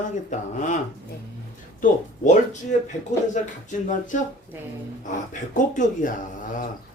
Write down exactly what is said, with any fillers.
하겠다. 네. 또 월주에 백호대설 갑진 날짜? 네. 아, 백호격이야.